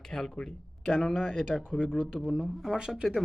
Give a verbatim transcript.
খেয়াল করি, কেননা এটা খুবই গুরুত্বপূর্ণ। আমার সবচেয়ে